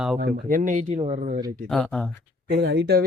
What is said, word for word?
என் eighteen வர்ற variety ஹைட்டாவே